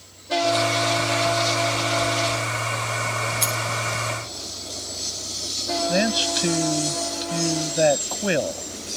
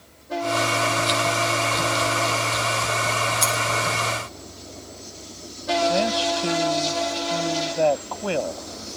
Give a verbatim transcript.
Cinch to, to that quill.